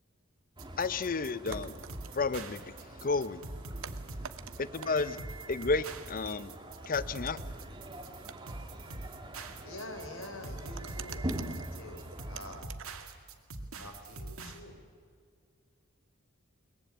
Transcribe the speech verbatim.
I should uh, probably go with. It was a great um, catching up. Yeah, yeah, you too. You too. Uh, talk to you soon.